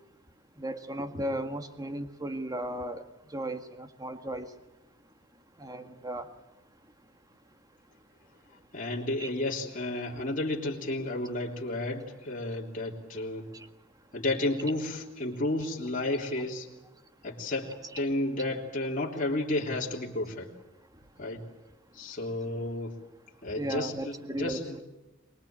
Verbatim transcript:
That's one of the most meaningful uh, joys, you know, small joys. And uh, And uh, yes, uh, another little thing I would like to add uh, that uh, that improve improves life is accepting that uh, not every day has to be perfect, right? So uh, yeah, just that's very well just said.